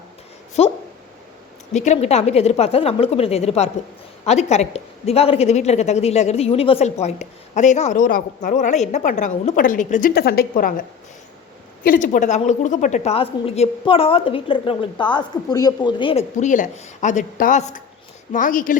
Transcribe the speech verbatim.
So Vikram கிட்ட அமித் எதிர்பார்த்தது நம்மளுக்கும் இருந்த எதிர்பார்ப்பு, அது கரெக்ட். திவாகருக்கு இது வீட்டில் இருக்க தகுதி இல்லைங்கிறது யூனிவர்சல் பாயிண்ட். அதே தான் அரோராகும். அரோராவில் என்ன பண்ணுறாங்க, ஒன்றும் பண்ணலை. நீ பிரசிடென்ட்டை சண்டைக்கு போகிறாங்க, கிழிச்சு போட்டது. அவங்களுக்கு கொடுக்கப்பட்ட டாஸ்க், உங்களுக்கு எப்படா அந்த வீட்டில் இருக்கிறவங்களுக்கு டாஸ்க்கு புரிய போகுதுன்னே எனக்கு புரியலை. அது டாஸ்க் வாங்கி கிழிச்சு